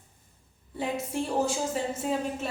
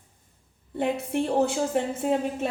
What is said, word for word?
Let's see Osho's ensemic